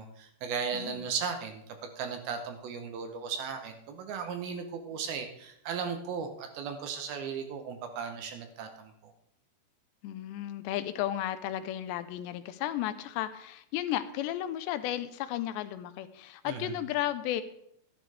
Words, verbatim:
Kagaya na lang sa'kin kapagka nagtatampo yung lolo ko sa akin, kumbaga ako hindi nagkukusa, eh. Alam ko at alam ko sa sarili ko kung papaano siya nagtatampo. Hmm, dahil ikaw nga talaga yung lagi niya ring kasama tsaka yun nga, kilala mo siya dahil sa kanya ka lumaki. At yun 'no, Mm. grabe.